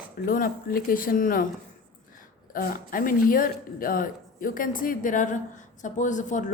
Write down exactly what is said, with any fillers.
loan application, uh, uh, I mean here uh, you can see there are, suppose for